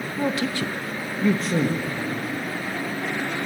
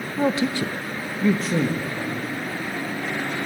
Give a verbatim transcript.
I'll teach you. You'd soon.